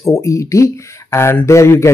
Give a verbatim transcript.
O E T, and there you get